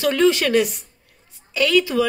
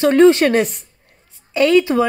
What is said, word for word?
solution is eighth one